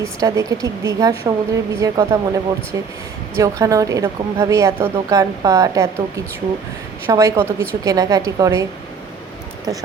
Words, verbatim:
বীজটা দেখে ঠিক দীঘার সমুদ্রের বীজের কথা মনে পড়ছে, যে ওখানেও এরকমভাবেই এত দোকানপাট, এত কিছু, সবাই কত কিছু কেনাকাটি করে।